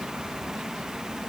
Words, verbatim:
(no speech)